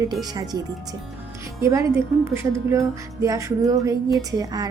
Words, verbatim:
প্লেটে সাজিয়ে দিচ্ছে। এবারে দেখুন প্রসাদগুলো দেওয়া শুরুও হয়ে গিয়েছে আর